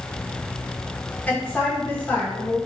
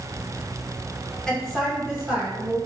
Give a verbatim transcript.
Het samen besvaart.